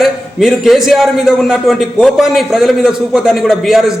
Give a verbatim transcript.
మీరు కేసీఆర్ మీద ఉన్నటువంటి కోపాన్ని ప్రజల మీద చూపొద్దని కూడా బీఆర్ఎస్